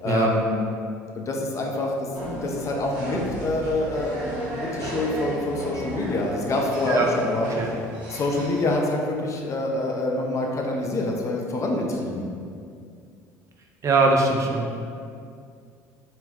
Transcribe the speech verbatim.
Ja. Ähm, und das ist einfach das das ist halt auch mit äh, äh, äh, mit die Schuld von von Social Media. Das gab's vorher auch schon, Ja, aber okay. Social Media hat's halt wirklich, äh, äh, äh, noch mal katalysiert, hat's halt vorangetrieben. Ja, das stimmt schon.